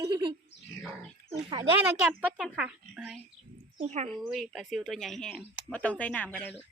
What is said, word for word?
นี่ค่ะได้น้องแก้มปดกันค่ะนี่ค่ะอุ้ยปลาซิวตัวใหญ่แห้งมาต้องใส่น้ำก็ได้ลูก